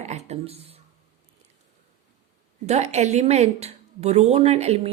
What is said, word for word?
atoms. The element boron and aluminium